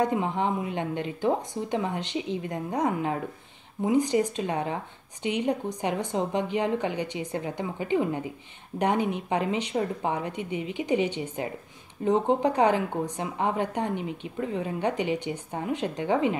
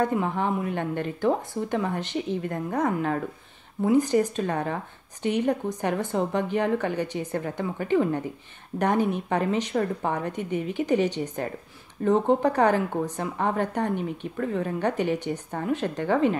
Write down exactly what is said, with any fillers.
ఆది మహామునులందరితో సూత మహర్షి ఈ విధంగా అన్నాడు. ముని శ్రేష్ఠులారా, స్త్రీలకు సర్వ సౌభాగ్యాలు కలుగచేసే వ్రతం ఒకటి ఉన్నది. దానిని పరమేశ్వరుడు పార్వతీదేవికి తెలియజేశాడు. లోకోపకారం కోసం ఆ వ్రతాన్ని మీకు ఇప్పుడు వివరంగా తెలియజేస్తాను, శ్రద్ధగా వినండి.